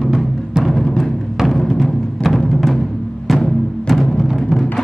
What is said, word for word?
(no speech)